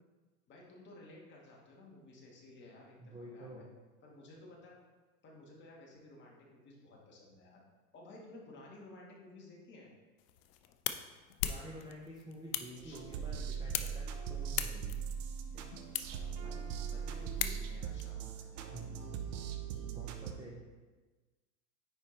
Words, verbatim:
भाई तुम तो रिलेट कर जाते हो ना मूवी से, इसीलिए यार इतने वही तो। बढ़िया है। पर मुझे तो पता, पर मुझे तो यार वैसे भी रोमांटिक मूवीज बहुत पसंद है यार। और भाई तूने पुरानी रोमांटिक मूवीज देखी हैं? पुरानी रोमांटिक मूवी देखी होगी पर डिपेंड करता है कौन सी